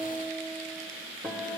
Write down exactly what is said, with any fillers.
(no speech)